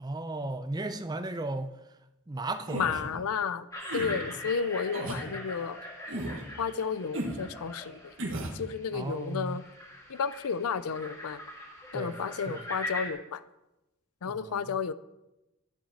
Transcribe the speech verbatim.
哦，你是喜欢那种麻口的是吗？麻辣，对，所以我又买那个花椒油在超市里面，就是那个油哦，呢，一般不是有辣椒油卖嘛，但我对发现有对，花椒油卖，然后那花椒油